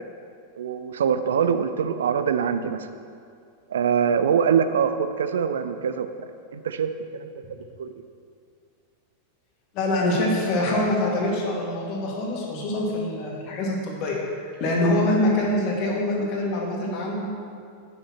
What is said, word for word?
وصورتها له وقلت له الاعراض اللي عندي مثلا. آه وهو قال لك اه خد كذا واعمل كذا وبتاع. انت شايف الكلام ده كدكتور ايه؟ لا لا انا شايف حاول ما تعتمدش على الموضوع ده خالص، خصوصا في الحاجات الطبيه، لان هو مهما كان ذكائه ومهما كان المعلومات اللي عنده